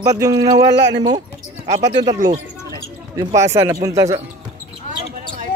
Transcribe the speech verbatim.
Apat yung nawala ni mo? Apat yung tatlo? Yung pasa napunta sa...